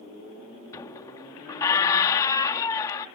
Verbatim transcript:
(no speech)